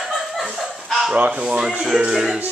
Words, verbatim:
rocket launchers.